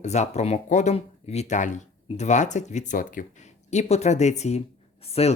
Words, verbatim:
за промокодом Віталій. двадцять відсотків. І по традиції, ссылка